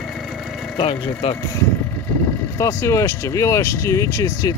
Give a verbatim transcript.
Takže tak. To si ho ešte vyleští, vyčistí.